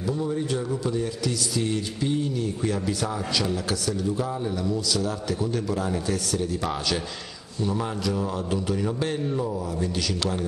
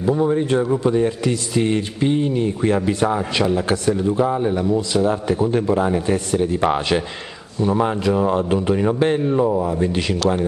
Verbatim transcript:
Buon pomeriggio dal gruppo degli artisti irpini, qui a Bisaccia, al Castello Ducale, la mostra d'arte contemporanea Tessere di pace, un omaggio a Don Tonino Bello, a venticinque anni